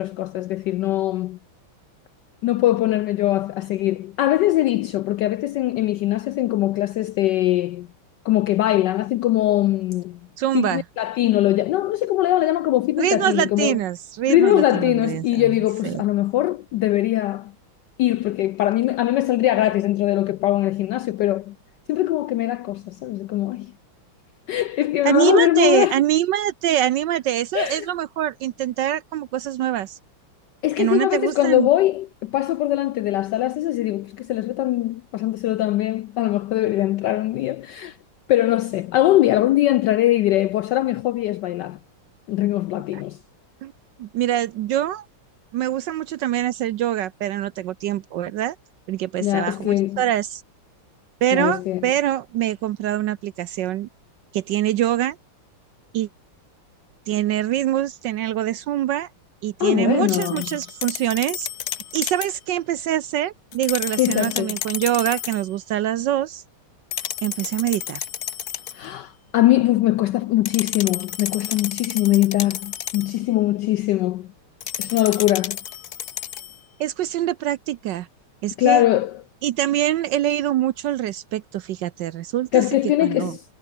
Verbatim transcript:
cosas, es decir, no, no puedo ponerme yo a, a seguir. A veces he dicho, porque a veces en, en mi gimnasio hacen como clases de, como que bailan, hacen como mm, fitness Zumba. latino, lo, lla- no, no sé cómo le llaman, le llaman como fitness Ritmos latino, como latinos, ritmos ritmos latinos latinos. le Y yo dicen. digo, pues a Sí. lo mejor debería ir, porque para mí, a mí me saldría gratis dentro de lo que pago en el gimnasio, pero siempre como que me da cosas, ¿sabes? De como, ay, es que me va a doler Anímate, mover. anímate, anímate. Eso es lo mejor, intentar como cosas nuevas. Es que En encima a una te veces cuando gustan. voy, paso por delante de las salas esas y digo, pues que se les ve tan, pasándoselo tan bien, a lo mejor debería entrar un día, pero no sé, algún día, algún día entraré y diré, pues ahora mi hobby es bailar ritmos latinos. Mira, yo me gusta mucho también hacer yoga, pero no tengo tiempo, ¿verdad? Porque pues Ya, es trabajo muchas que, horas. claro, es Pero, que, pero me he comprado una aplicación que tiene yoga y tiene ritmos, tiene algo de zumba y ah, tiene muchas, bueno, muchas funciones. ¿Y sabes qué empecé a hacer? Digo, ¿qué relacionado también hiciste? con yoga, que nos gusta a las dos. Empecé a meditar. A mí uf, me cuesta muchísimo, me cuesta muchísimo meditar, muchísimo, muchísimo. Es una locura. Es cuestión de práctica. Es que, Claro, y también he leído mucho al respecto, fíjate. Resulta claro, es que ser que tiene que, cuando, s-